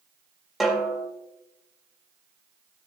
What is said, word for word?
(no speech)